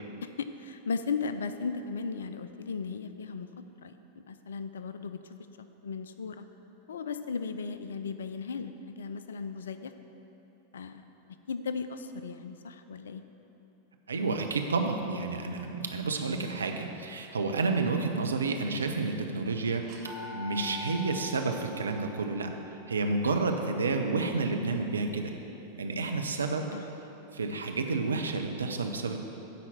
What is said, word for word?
بس أنت بس أنت كمان يعني قُلت لي إن هي فيها مخاطرة، يعني مثلًا أنت برضه بتشوف الشخص من صورة هو بس اللي بيبي يعني بيبيّنها لك حاجة مثلًا مزيفة، فأكيد ده بيأثّر يعني صح والّا إيه؟ أيوه أكيد طبعًا، يعني أنا أنا بُصّي هاقول لِك على حاجة، هو أنا من وجهة نظري أنا شايف إن التكنولوجيا مش هي السبب في الكلام ده كلّه، لأ، هي مجرّد أداة وإحنا اللي بنعمل بيها كده، يعني إحنا السبب في الحاجات الوحشة اللي بتحصل بسبب